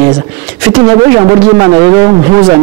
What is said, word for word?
neza mfite intego y'ijambo ry'Imana rero nkuzanye